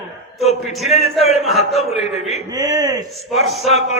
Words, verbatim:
तो ପିଠିରେ ଯେତେବେଳେ ମୋ ହାତ ବୁଲେଇଦେବି ସ୍ପର୍ଶ